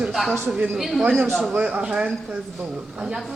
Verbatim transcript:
Так, Те, що він, він поняв, що ви агент ес бе у. А як ви